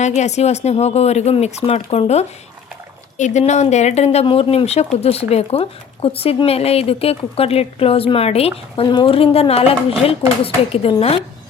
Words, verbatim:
ಹಾಗೆ ಹಸಿ ವಾಸನೆ ಹೋಗೋವರೆಗೂ ಮಿಕ್ಸ್ ಮಾಡಿಕೊಂಡು ಇದನ್ನು ಒಂದು ಎರಡರಿಂದ ಮೂರು ನಿಮಿಷ ಕುದಿಸ್ಬೇಕು. ಕುದಿಸಿದ ಮೇಲೆ ಇದಕ್ಕೆ ಕುಕ್ಕರ್ ಲಿಡ್ ಕ್ಲೋಸ್ ಮಾಡಿ ಒಂದು ಮೂರರಿಂದ ನಾಲ್ಕು ವಿಷಲ್ ಕೂಗಿಸ್ಬೇಕು. ಇದನ್ನು